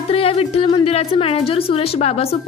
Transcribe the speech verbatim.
मात्र या विठ्ठल मंदिराचे मॅनेजर सुरेश बाबासो